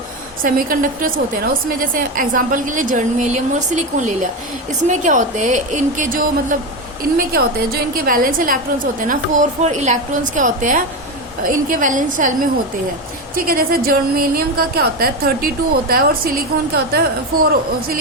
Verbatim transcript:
Semiconductors होते हैं ना, उसमें जैसे एग्जांपल के लिए जर्मेनियम और सिलिकॉन ले लिया, इसमें क्या होते हैं, इनके जो मतलब इनमें क्या होते हैं, जो इनके वैलेंस इलेक्ट्रॉन्स होते हैं ना, फोर फोर इलेक्ट्रॉन्स क्या होते हैं इनके वैलेंस शेल में होते हैं, ठीक है। जैसे जर्मेनियम का क्या होता है थर्टी टू होता है और सिलिकॉन क्या होता है फोर